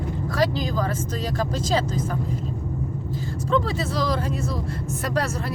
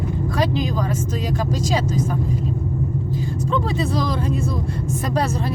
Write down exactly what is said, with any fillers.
хатньої вари, яка пече той самий хліб. Спробуйте зорганізу... себе зорганізувати.